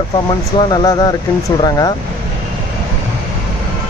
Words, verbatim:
பர்ஃபார்மன்ஸ்லாம் நல்லா தான் இருக்குன்னு சொல்கிறாங்க.